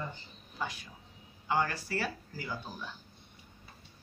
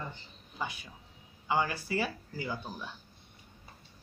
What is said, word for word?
পাঁচশো আমার কাছ থেকে নিবা তোমরা।